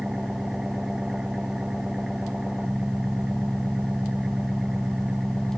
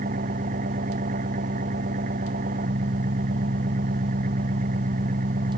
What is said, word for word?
(no speech)